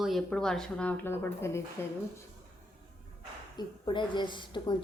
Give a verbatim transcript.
ఎప్పుడు వర్షం రావట్లేదో కూడా తెలియట్లేదు. ఇప్పుడే జస్ట్ కొంచెం